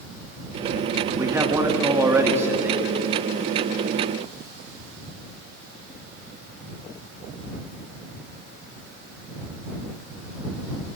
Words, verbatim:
We have one at home already, Sissy.